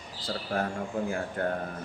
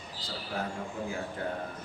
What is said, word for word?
serba pun ya ada